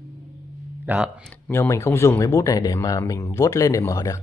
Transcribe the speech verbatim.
Đó, nhưng mình không dùng cái bút này để mà mình vuốt lên để mở được.